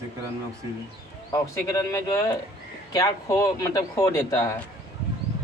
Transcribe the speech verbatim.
ऑक्सीकरण में ऑक्सीजन ऑक्सीकरण में जो है क्या खो मतलब खो देता है